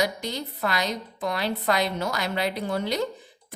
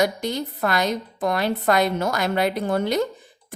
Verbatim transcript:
thirty-five point five. No, I am writing only